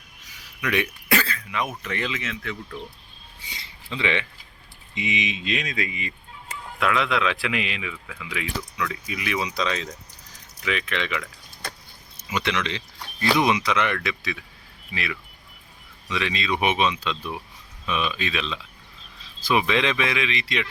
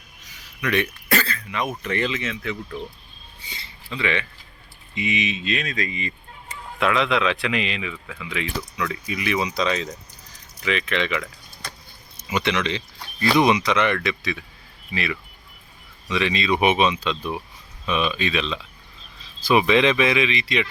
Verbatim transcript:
ನೋಡಿ, ನಾವು ಟ್ರಯಲ್ಗೆ ಅಂತ ಹೇಳ್ಬಿಟ್ಟು ಅಂದರೆ ಈ ಏನಿದೆ ಈ ತಳದ ರಚನೆ ಏನಿರುತ್ತೆ ಅಂದರೆ ಇದು ನೋಡಿ, ಇಲ್ಲಿ ಒಂಥರ ಇದೆ ಟ್ರೇ ಕೆಳಗಡೆ, ಮತ್ತು ನೋಡಿ ಇದು ಒಂಥರ ಡೆಪ್ತ್ ಇದೆ ನೀರು, ಅಂದರೆ ನೀರು ಹೋಗೋ ಅಂಥದ್ದು ಇದೆಲ್ಲ. ಸೊ ಬೇರೆ ಬೇರೆ ರೀತಿಯ